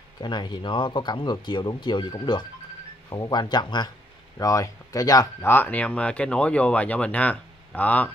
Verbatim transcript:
Cái này thì nó có cắm ngược chiều đúng chiều gì cũng được, không có quan trọng ha. Rồi ok chưa? Đó anh em kết nối vô vào cho mình ha. Đó.